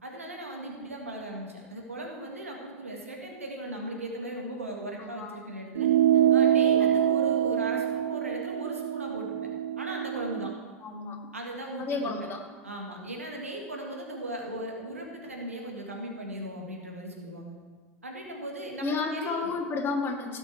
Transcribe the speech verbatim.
அதனால நான் வந்து இப்படி தான் பழக ஆரம்பிச்சேன். அந்த குழம்பு வந்து நமக்கு சில டைம் தெரியும் நம்மளுக்கு ஏத்த மாரி ரொம்ப உரைப்பா வச்சிருக்கிற இடத்துல, அ நெய் வந்து ஒரு ஒரு அரை ஸ்பூன் போடுற இடத்துல ஒரு ஸ்பூனா போட்டுப்பேன். ஆனா அந்த குழம்பு தான். ஆமா. அதுதான் ஊத்தி அதே குழம்பு குடுப்பேன். தான். ஆமா. ஏன்னா அந்த நெய் போடும்போது அந்த ஒ ஒரு உறும்பு தன்மைய கொஞ்சம் கம்மி பண்ணிரும் அப்படின்ற மாரி சொல்லுவாங்க. அப்படின்னும்போது நமக்கு தெரியும். என் அக்காவும் இப்படிதான் பண்ணுச்சு.